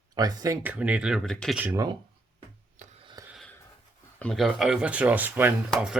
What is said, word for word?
I think we need a little bit of kitchen roll. And we go over to our friend, our friend